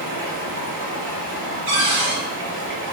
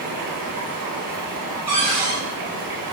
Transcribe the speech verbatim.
(no speech)